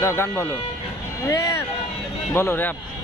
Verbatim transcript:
গান বলো, বলো র্যাপ।